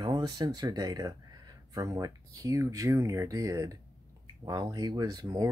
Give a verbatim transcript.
All the sensor data from what Q Junior did while he was more